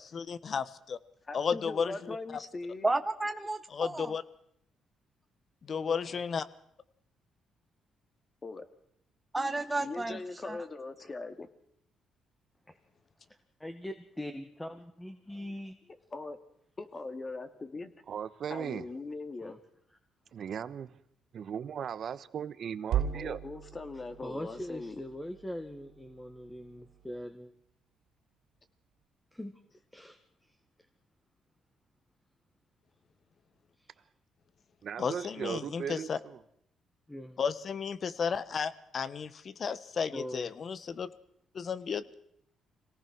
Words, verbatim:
شدیم هفته. آقا دوباره شدیم هفته. بابا من موت کن. آقا دوباره دوباره شدیم هفته. خوبه. آره گاد وای میسم. یه کار درست کردیم. اگه دیتا میدی این آیا رسولی قاسمی نمیاد. میگم رومو عوض کن ایمان بیا. گفتم نکن قاسمی. اشتباهی کردیم ایمان رو ریموف کردیم. قاسمی این پسر قاسمی این پسر امیرفیت هست سگته، اونو صدا بزن بیاد